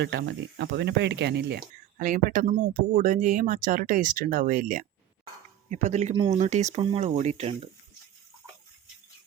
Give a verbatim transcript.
ഇട്ടാൽ മതി. അപ്പോൾ പിന്നെ പേടിക്കാനില്ല. അല്ലെങ്കിൽ പെട്ടെന്ന് മൂപ്പ് കൂടുകയും ചെയ്യും, അച്ചാർ ടേസ്റ്റ് ഉണ്ടാവുകയില്ല. ഇപ്പോൾ ഇതിലേക്ക് മൂന്ന് ടീസ്പൂൺ മുളക് പൊടി ഇട്ടിട്ടുണ്ട്.